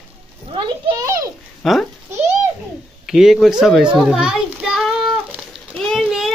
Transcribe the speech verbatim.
हाँ केक वेक सब है इसमें।